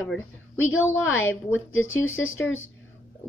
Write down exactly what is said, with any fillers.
We go live with the two sisters